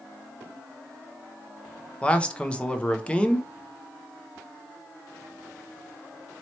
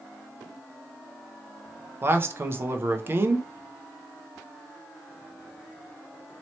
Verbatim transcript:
Last comes the lever of gain.